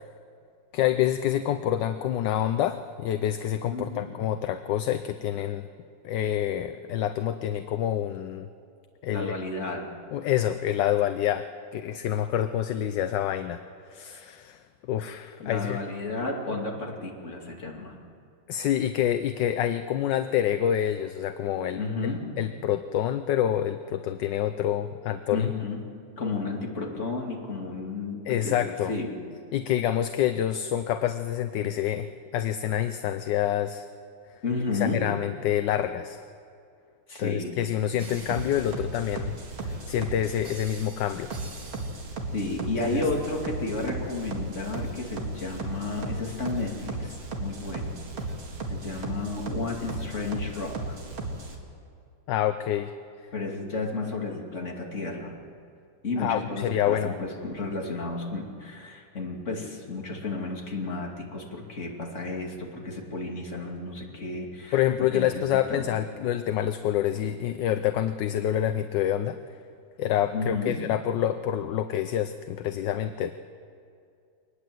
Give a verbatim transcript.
que hay veces que se comportan como una onda y hay veces que se comportan como otra cosa y que tienen, eh, el átomo tiene como un, La el, dualidad. eso, eh, la dualidad, que es que no me acuerdo cómo se le dice a esa vaina. Uf, ahí La sí. dualidad onda-partícula se llama. Sí, y que, y que hay como un alter ego de ellos, o sea, como el, el, Ujú, el protón, pero el protón tiene otro antónimo. ujú. Como un antiprotón y como un anti... Exacto. Sí. Y que digamos que ellos son capaces de sentirse, así estén a distancias Ujú. exageradamente largas. Entonces, que si Sí. uno siente el cambio, el otro también siente ese, ese mismo cambio. Sí, y hay Es- otro que te iba a recomendar que se llama, ese está en Netflix, muy bueno. Se llama One Strange Rock, Ah, ok. pero ese ya es más sobre el planeta Tierra y muchos Ah, sería conceptos bueno. pues relacionados con en, pues, muchos fenómenos climáticos, por qué pasa esto, por qué se polinizan no no sé qué, Por ejemplo, por yo qué la vez pasada necesitan. pensaba lo del tema de los colores y, y- y ahorita cuando tú dices lo de la longitud de onda, era, creo que Ujú. era por lo, por lo que decías precisamente.